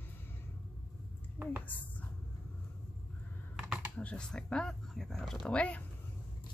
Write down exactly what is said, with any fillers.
Okay, so just like that, get that out of the way.